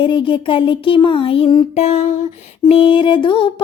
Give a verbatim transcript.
ఎరిగే కలికి మా ఇంట నేరదు